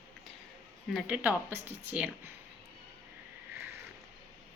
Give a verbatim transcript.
എന്നിട്ട് top stitch ചെയ്യണം.